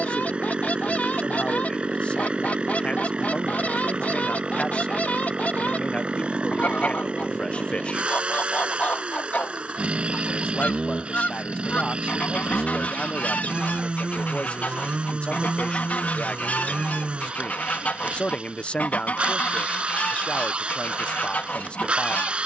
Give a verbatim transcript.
about soccer. Hence, among them, humans may not catch salmon, and may not eat or handle fresh fish. When its lifeblood bespatters the rocks, it also slows down the rapids to affect their voices, and in some locations the dragon finishes the stream, exhorting him to send down forthwith a shower to cleanse the spot from its defilement.